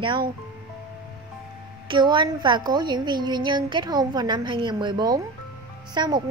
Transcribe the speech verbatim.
đâu. Kiều Anh và cố diễn viên Duy Nhân kết hôn vào năm hai nghìn không trăm mười bốn. Sau một